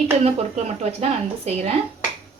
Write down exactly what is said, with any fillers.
வீட்டில் இருந்த பொருட்களை மட்டும் வச்சு தான் நான் வந்து செய்கிறேன்.